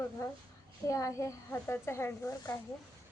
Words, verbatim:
बघा हे आहे हाताचं हँडवर्क आहे.